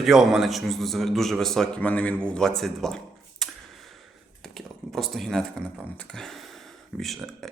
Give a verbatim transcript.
Радіол у мене чомусь дуже високий, у мене він був двадцять два. Таке, просто генетика, напевно, така. Більше